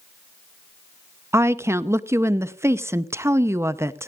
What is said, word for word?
I can't look you in the face and tell you of it.